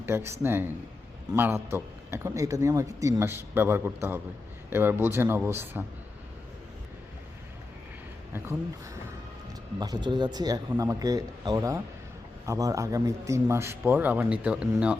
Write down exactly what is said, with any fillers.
Tax নেয় মারাত্মক। এখন এটা নিয়ে আমাকে তিন মাস ব্যবহার করতে হবে, এবার বুঝেন অবস্থা। এখন বাসা চলে যাচ্ছি, এখন আমাকে ওরা আবার আগামী তিন মাস পর আবার নিতে